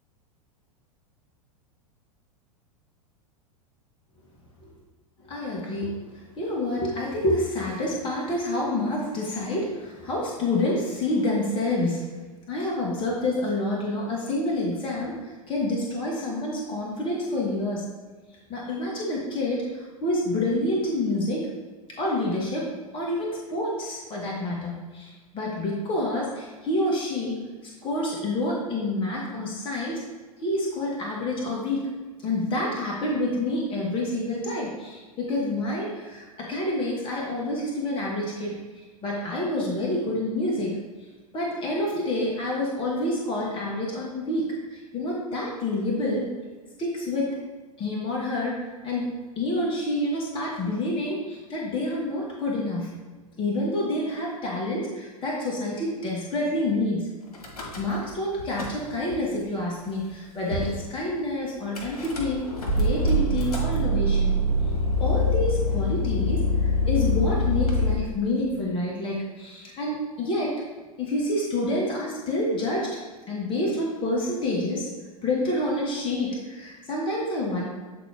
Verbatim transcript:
I agree. You know what? I think the saddest part is how marks decide how students see themselves. I have observed this a lot. You know, a single exam can destroy someone's confidence for years. Now, imagine a kid who is brilliant in music or leadership or even sports for that matter. But because he or she scores low in math or science, he is called average or weak. And that happened with me every single time. Because my academics, I always used to be an average kid. But I was very good in music. But end of the day, I was always called average or weak. You know, that label sticks with him or her, and he or she, you know, start believing that they are not good enough even though they have talents that society desperately needs. Marks don't capture kindness if you ask me, whether it's kindness or empathy, creativity or innovation. All these qualities is what makes life meaningful, right? Like, and yet, if you see students are still judged and based on percentages printed on a sheet, sometimes I wonder